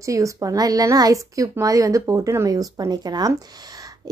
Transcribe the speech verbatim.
Use பண்ணலாம். இல்லைனா ice cube மாதிரி வந்து போட்டு நம்ம யூஸ் பண்ணிக்கலாம்.